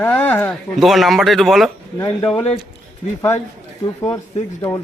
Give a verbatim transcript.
হ্যাঁ হ্যাঁ তোমার নাম্বারটা একটু বলো। Nine double eight three five two four six double